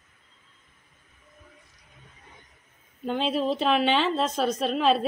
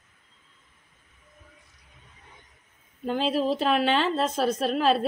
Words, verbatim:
நம்ம இது ஊற்றுனோன்னா இந்த சொறு சொருன்னு வருது.